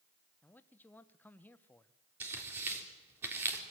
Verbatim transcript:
And what did you want to come here for?